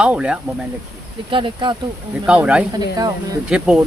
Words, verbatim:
เอาแล้วบ่แม่นเลขขีดเลขเก้าเลขเก้าตู้เลขเก้าได้เลขเก้าคือเทปูน